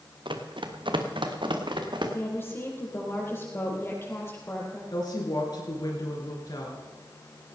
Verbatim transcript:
We have received the largest vote yet cast for our president. Elsie walked to the window and looked out.